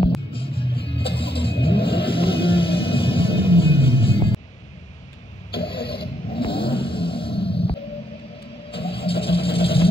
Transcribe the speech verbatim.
(no speech)